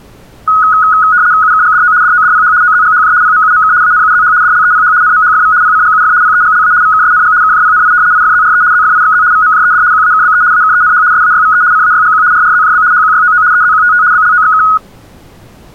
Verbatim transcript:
(no speech)